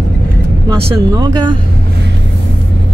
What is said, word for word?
Машин много.